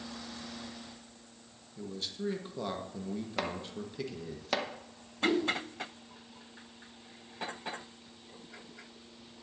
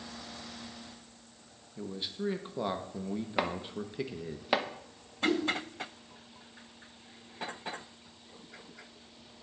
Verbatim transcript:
It was three o'clock when we dogs were picketed.